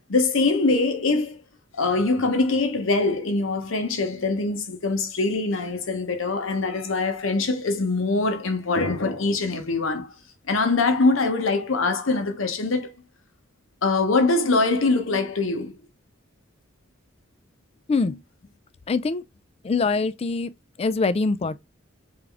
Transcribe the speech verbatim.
The same way, if uh, you communicate well in your friendship, then things becomes really nice and better, and that is why friendship is more important for each and everyone. And on that note, I would like to ask you another question: that uh, what does loyalty look like to you? Hmm. I think loyalty is very important.